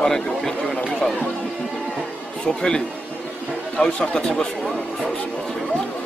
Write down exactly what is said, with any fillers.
არანაირი ფენჯივენა ვიყავ სოფელი თავის სახთაც იბას